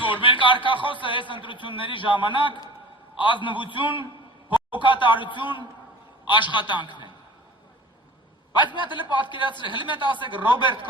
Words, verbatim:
Մեր կարգախոսը այս ընտրությունների ժամանակ ազնվություն, հոգատարություն, աշխատանքն է։ Բայց մի հատ էլ պատկերացրեք, հենց ասեք Ռոբերտ